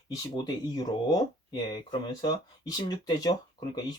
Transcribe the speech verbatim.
이십오 대 이로 예, 그러면서 이십육 대죠. 그러니까